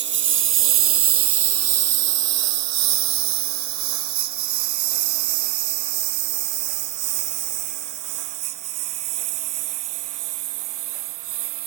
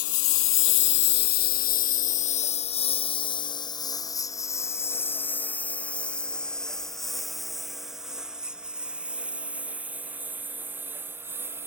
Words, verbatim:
(no speech)